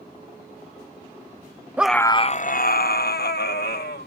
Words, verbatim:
Ah!